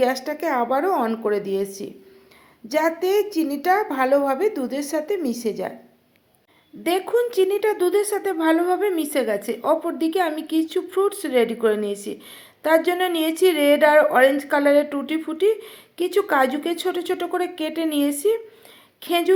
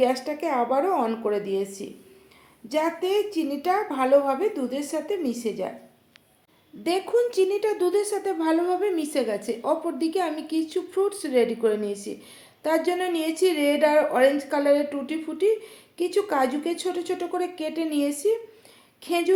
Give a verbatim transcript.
গ্যাসটাকে আবারও অন করে দিয়েছি যাতে চিনিটা ভালোভাবে দুধের সাথে মিশে যায়। দেখুন চিনিটা দুধের সাথে ভালোভাবে মিশে গেছে। অপর দিকে আমি কিছু ফ্রুটস রেডি করে নিয়েছি। তার জন্য নিয়েছি রেড আর অরেঞ্জ কালারের টুটি ফুটি, কিছু কাজুকে ছোট ছোট করে কেটে নিয়েছি, খেজুর